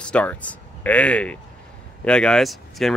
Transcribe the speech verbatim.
starts. Hey. Yeah, guys, it's getting